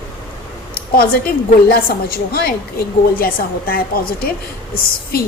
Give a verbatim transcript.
Positive गोला समझ लो, हाँ, एक, एक गोल जैसा होता है पॉजिटिव स्फीयर।